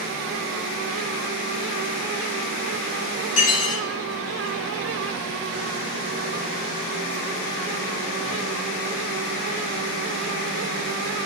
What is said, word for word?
(no speech)